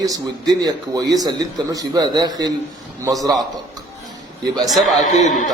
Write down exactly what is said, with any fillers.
والدنيا كويسه اللي انت ماشي بيها داخل مزرعتك، يبقى سبعة كيلو